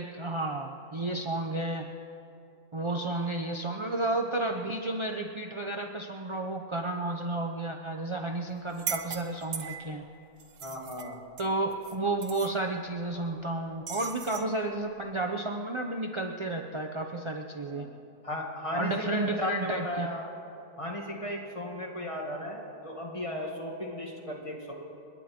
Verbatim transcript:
हाँ ये सॉन्ग है, वो सॉन्ग है, ये सॉन्ग है। ज्यादातर अभी जो मैं रिपीट वगैरह पे सुन रहा हूँ वो करण औजला हो गया, जैसे हनी सिंह का भी काफी सारे सॉन्ग लिखे हैं। हाँ हाँ। तो वो वो सारी चीजें सुनता हूँ, और भी काफी सारी, जैसे पंजाबी सॉन्ग में ना अभी निकलते रहता है काफी सारी चीजें, हाँ और हनी सिंह का डिफरेंट जैसे आपने डिफरेंट टाइप के। बताया, हनी सिंह का एक सॉन्ग मेरे को याद आ रहा है जो अभी आया, शॉपिंग लिस्ट करके एक सॉन्ग।